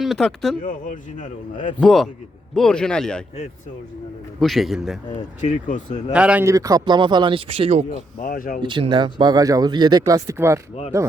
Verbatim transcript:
mi taktın? Yok, orijinal onlar. Hepsi bu. Gibi. Bu orijinal yay. Hepsi orijinal. Bu şekilde. Evet, çirikosu. Herhangi bir kaplama falan hiçbir şey yok. Yok, bagaj havuzu. İçinde bagaj havuzu, yedek lastik var. Var. Değil mi?